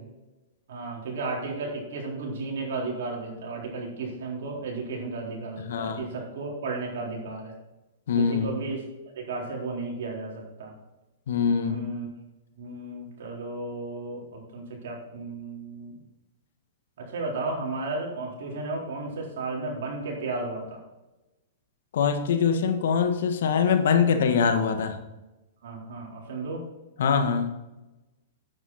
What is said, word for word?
हाँ, क्योंकि आर्टिकल इक्कीस हमको जीने का अधिकार देता है, आर्टिकल इक्कीस से हमको एजुकेशन का अधिकार देता है कि हाँ। सबको पढ़ने का अधिकार है, किसी को हम्म। भी इस अधिकार से वो नहीं किया जा सकता। हम्म। हम्म, हम्म, चलो अब तुमसे क्या हम्म, अच्छा ये बताओ, हमारा जो कॉन्स्टिट्यूशन है वो कौन से साल में बन के तैयार हुआ था? कॉन्स्टिट्यूशन कौन से साल में बन के तैयार हुआ था? हाँ हाँ, ऑप्शन दो। हाँ हाँ।